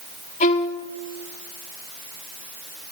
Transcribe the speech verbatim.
(no speech)